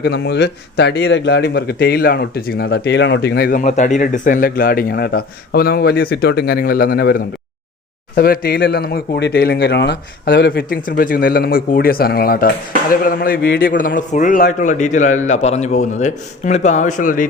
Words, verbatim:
നമുക്ക് തടിയുടെ ഗ്ലാഡിങ് വർക്ക് ടെയിലാണ് ഒട്ടിച്ചിരിക്കുന്നത് കേട്ടോ. ടെയിലാണ് ഒട്ടിക്കുന്നത്. ഇത് നമ്മുടെ തടിയുടെ ഡിസൈനിലെ ഗ്ലാഡിങ് ആണ് കേട്ടോ. അപ്പോൾ നമുക്ക് വലിയ സിറ്റൗട്ടും കാര്യങ്ങളെല്ലാം തന്നെ വരുന്നുണ്ട്. അതേപോലെ ടെയിലെല്ലാം നമുക്ക് കൂടിയ ടെയിലും കാര്യമാണ്. അതേപോലെ ഫിറ്റിംഗ്സിന് ഉപയോഗിച്ചിരിക്കുന്ന എല്ലാം നമുക്ക് കൂടിയ സാധനങ്ങളാണ് കേട്ടോ. അതേപോലെ നമ്മൾ ഈ വീഡിയോ കൂടെ നമ്മൾ ഫുള്ളായിട്ടുള്ള ഡീറ്റെയിൽ അല്ല പറഞ്ഞു പോകുന്നത്. നമ്മളിപ്പോൾ ആവശ്യമുള്ള ഡീറ്റെയിൽ